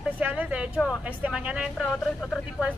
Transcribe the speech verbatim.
especiales. De hecho, este mañana entra otro, otro tipo de